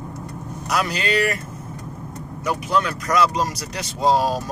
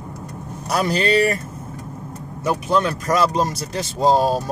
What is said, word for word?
I'm here. No plumbing problems at this wall.